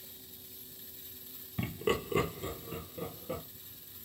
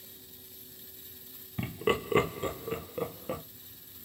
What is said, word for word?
(no speech)